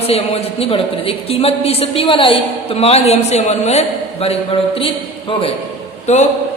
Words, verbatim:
से M one जितनी बढ़ोतरी, एक कीमत पी से पी वन आई तो मान एम से एम वन में बढ़ोतरी हो गई। तो